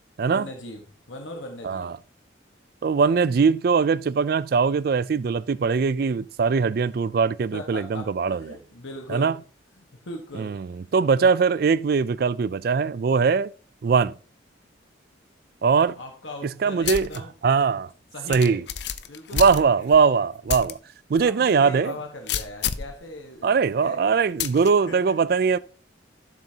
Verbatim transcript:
है ना। वन्य जीव, वन और वन्य जीव। हाँ, तो वन्य जीव को अगर चिपकना चाहोगे तो ऐसी दुलत्ती पड़ेगी कि सारी हड्डियां टूट फाट के बिल्कुल एकदम कबाड़ हो जाए। है ना। बिल्कुल। बिल्कुल। हम्म तो बचा फिर एक वि- विकल्प ही बचा है, वो है वन। और आपका इसका उत्तर मुझे, एकदम हाँ सही सही। है। बिल्कुल वाह सही वाह है। वाह वाह वाह वाह। मुझे इतना आपने याद है। बेवफा कर लिया यार, कैसे अरे कैसे। अरे गुरु, तेरे को पता नहीं है।